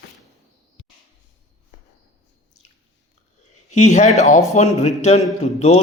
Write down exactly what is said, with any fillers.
He had often written to those